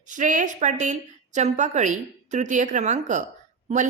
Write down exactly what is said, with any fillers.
श्रेयश पाटील चंपाकळी तृतीय क्रमांक,